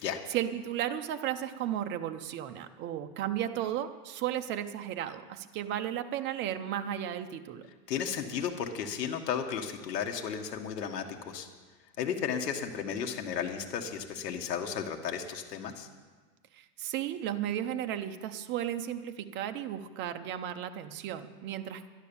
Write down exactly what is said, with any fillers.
Ya. Si el titular usa frases como revoluciona o cambia todo, suele ser exagerado, así que vale la pena leer más allá del título. Tiene sentido porque sí he notado que los titulares suelen ser muy dramáticos. ¿Hay diferencias entre medios generalistas y especializados al tratar estos temas? Sí, los medios generalistas suelen simplificar y buscar llamar la atención, mientras